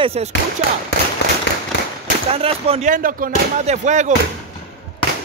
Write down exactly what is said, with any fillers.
Se escucha. Están respondiendo con armas de fuego.